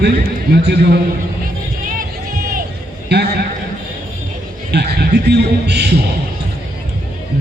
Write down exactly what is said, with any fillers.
দ্বিতীয় শট